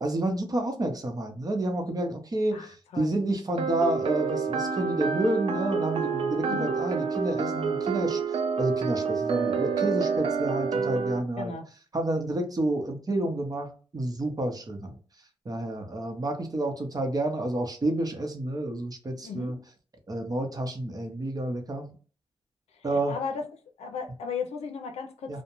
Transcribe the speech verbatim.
Also, die waren super aufmerksam halt, ne? Die haben auch gemerkt, okay, Ach, die toll. sind nicht von da, äh, was was können die denn mögen, ne? Und haben di direkt gemerkt, ah, die Kinder essen Kindersch also Kinderspätzle, sagen wir, Käsespätzle halt total gerne halt. Genau. Haben dann direkt so Empfehlungen gemacht, super schön halt. Daher, äh, mag ich das auch total gerne, also auch schwäbisch essen, ne? So Mhm. Spätzle, äh, Maultaschen, ey, mega lecker. Äh, Aber das ist aber aber jetzt muss ich noch mal ganz kurz ja.